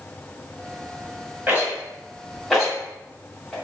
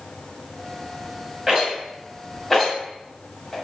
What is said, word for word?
(no speech)